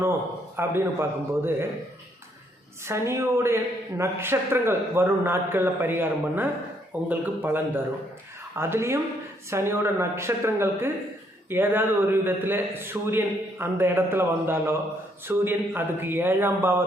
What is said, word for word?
அப்படின்னு பார்க்கும்போது சனியோடைய நட்சத்திரங்கள் வரும் நாட்களில் பரிகாரம் பண்ணால் உங்களுக்கு பலன் தரும். அதுலேயும் சனியோட நட்சத்திரங்களுக்கு ஏதாவது ஒரு விதத்தில் சூரியன் அந்த இடத்துல வந்தாலோ, சூரியன் அதுக்கு ஏழாம் பாவ